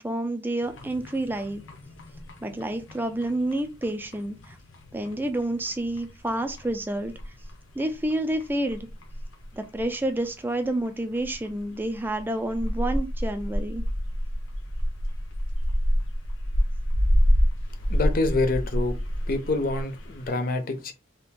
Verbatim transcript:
from their entry life. But life problem need patience. When they don't see fast result, they feel they failed. The pressure destroy the motivation they had on first January. That is very true. People want dramatic change